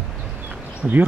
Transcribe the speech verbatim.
Вверх.